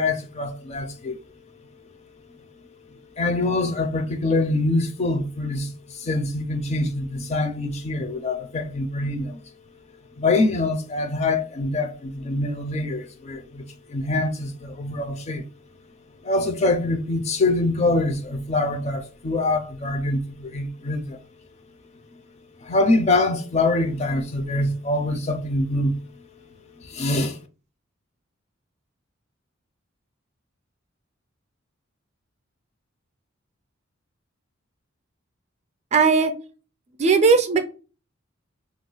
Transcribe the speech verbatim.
across the landscape. Annuals are particularly useful for this since you can change the design each year without affecting perennials. Biennials add height and depth into the middle layers, where, which enhances the overall shape. I also try to repeat certain colors or flower types throughout the garden to create rhythm. How do you balance flowering times so there's always something in bloom? I Yiddish